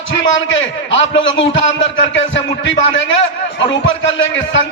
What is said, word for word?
मान के आप लोग अंगूठा अंदर करके इसे मुट्ठी बांधेंगे और ऊपर कर लेंगे।